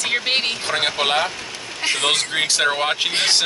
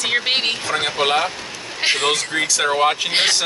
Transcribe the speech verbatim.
See your baby. Putting up a laugh for those Greeks that are watching this.